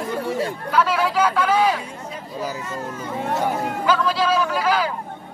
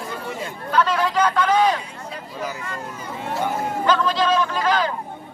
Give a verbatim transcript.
Takdir aja, takdir. Wala rin pa ulo. Wag mo dyan, wag ligaw.